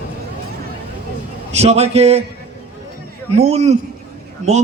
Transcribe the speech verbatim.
সবাইকে মূল